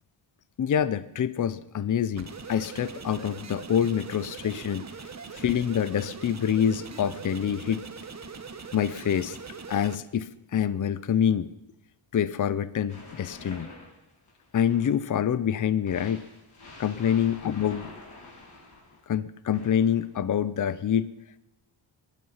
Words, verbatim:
Yeah, that trip was amazing. I stepped out of the old metro station, feeling the dusty breeze of Delhi hit my face as if I am welcoming to a forgotten destiny. And you followed behind me, right? Complaining about con- complaining about the heat